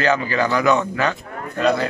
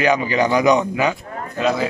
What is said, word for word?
Speriamo che la Madonna veramente